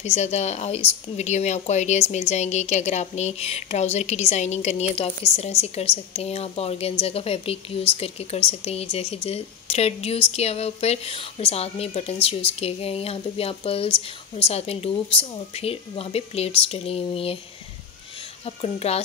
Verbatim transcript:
काफ़ी ज़्यादा इस वीडियो में आपको आइडियाज़ मिल जाएंगे कि अगर आपने ट्राउज़र की डिज़ाइनिंग करनी है तो आप किस तरह से कर सकते हैं। आप ऑर्गेन्जा का फैब्रिक यूज़ करके कर सकते हैं, ये जैसे थ्रेड यूज़ किया हुआ है ऊपर और साथ में बटन्स यूज़ किए गए हैं। यहाँ पे भी आप पर्ल्स और साथ में लूप्स और फिर वहाँ पे प्लेट्स डली हुई हैं। आप कंट्रास्ट